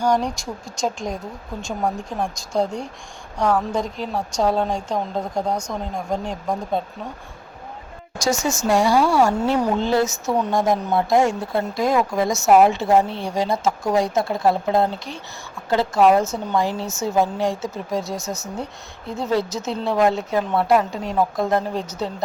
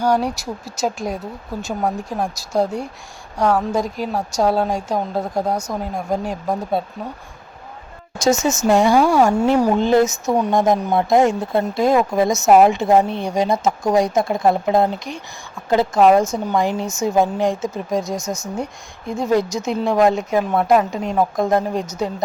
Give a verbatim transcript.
కానీ చూపించట్లేదు. కొంచెం మందికి నచ్చుతుంది, అందరికీ నచ్చాలని అయితే ఉండదు కదా. సో నేను ఎవరిని ఇబ్బంది పెట్టను. వచ్చేసి స్నేహ అన్నీ ముళ్ళేస్తూ ఉన్నదన్నమాట. ఎందుకంటే ఒకవేళ సాల్ట్ కానీ ఏవైనా తక్కువ అయితే అక్కడ కలపడానికి అక్కడికి కావాల్సిన మైనీస్ ఇవన్నీ అయితే ప్రిపేర్ చేసేసింది. ఇది వెజ్ తిన్న వాళ్ళకి అనమాట. అంటే నేను ఒక్కదాన్ని వెజ్ తింటా